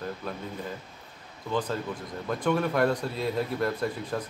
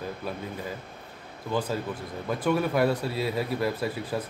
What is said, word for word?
Plumbing है, तो बहुत सारी कोर्सेज है। बच्चों के लिए फ़ायदा सर ये है कि व्यावसायिक शिक्षा